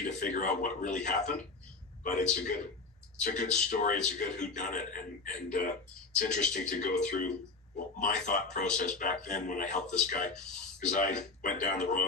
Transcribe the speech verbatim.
to figure out what really happened. But it's a good, it's a good story. It's a good whodunit, and and uh, it's interesting to go through my thought process back then when I helped this guy, because I went down the wrong